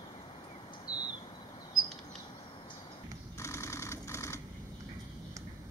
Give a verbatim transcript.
(no speech)